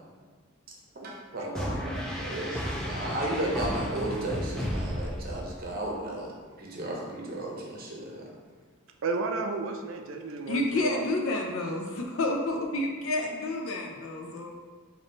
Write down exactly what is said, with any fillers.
Aida daha kohteeksi metsää sekä audella. Guitar, guitar optimist. Hey, why that who wasn't it that? You can't do that though. So you can't do that though. So